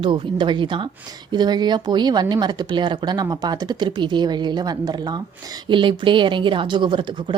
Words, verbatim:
இதோ இந்த வழி தான், இது வழியாக போய் வன்னி மரத்து பிள்ளையாரை கூட நம்ம பார்த்துட்டு திருப்பி இதே வழியில் வந்துடலாம். இல்லை இப்படியே இறங்கி ராஜகோபுரத்துக்கு கூட